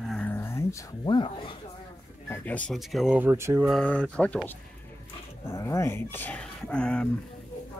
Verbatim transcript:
Alright, well, I guess let's go over to uh, collectibles. Alright, um,